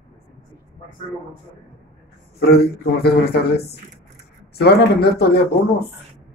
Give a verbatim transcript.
Freddy, ¿cómo estás? Buenas tardes. Se van a vender todavía bonos